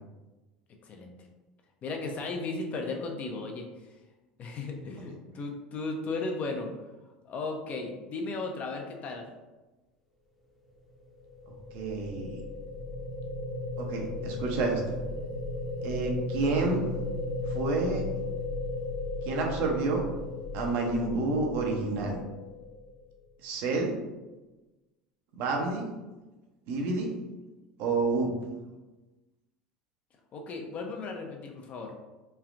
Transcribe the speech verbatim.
Excelente. Mira que está difícil perder contigo, oye. Tú, tú, tú eres bueno. Ok, dime otra, a ver qué tal. Ok, ok, escucha esto. Eh, ¿quién fue, quién absorbió a Majin Buu original? ¿Cell, Babidi, Bibidi o Up? Ok, vuélveme a repetir, por favor.